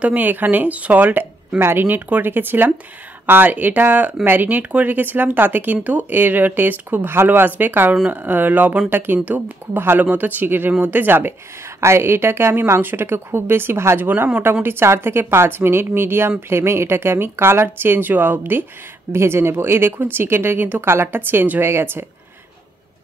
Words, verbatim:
তো আমি এখানে সল্ট ম্যারিনেট করে রেখেছিলাম, আর এটা ম্যারিনেট করে রেখেছিলাম তাতে কিন্তু এর টেস্ট খুব ভালো আসবে, কারণ লবণটা কিন্তু খুব ভালো মতো চিকেনের মধ্যে যাবে। আর এটাকে আমি মাংসটাকে খুব বেশি ভাজবো না, মোটামুটি চার থেকে পাঁচ মিনিট মিডিয়াম ফ্লেমে এটাকে আমি কালার চেঞ্জ হওয়া অবধি ভেজে নেব। এই দেখুন চিকেনটার কিন্তু কালারটা চেঞ্জ হয়ে গেছে।